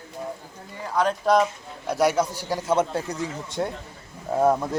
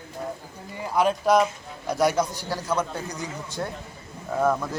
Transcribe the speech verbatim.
এখানে আরেকটা জায়গা আছে, সেখানে খাবার প্যাকেজিং হচ্ছে। আমাদের